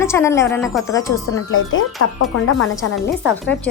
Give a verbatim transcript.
మన ఛానల్ ఎవరైనా కొత్తగా చూస్తున్నట్లయితే తప్పకుండా మన ఛానల్ని సబ్స్క్రైబ్